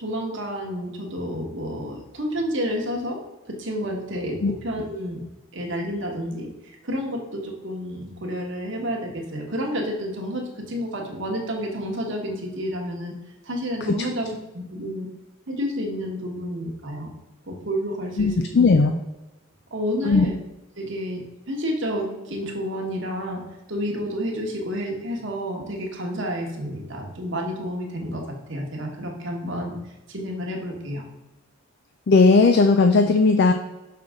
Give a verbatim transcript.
조만간 저도 뭐 손편지를 써서 그 친구한테 네. 우편에 날린다든지 그런 것도 쪼끔 고려를 해 봐야 되겠어요. 그런 게 어쨌든 정서 그 친구가 좀 원했던 게 정서적인 지지라면은 사실은 그쵸, 정서적인 그쵸. 지지를 해 줄 수 있는 부분이니까요. 뭐 볼로 갈 수 음 있을 좋네요. 어 음. 오늘 되게 현실적인 조언이랑 또 위로도 해 주시고 해 해서 되게 감사했습니다. 좀 많이 도움이 된 것 같아요. 제가 그렇게 한번 진행을 해 볼게요. 네. 저도 감사드립니다.